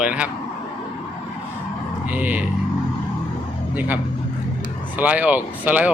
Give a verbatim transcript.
เลยนะครับนี่นี่ครับสไลด์ออกสไลด์ออก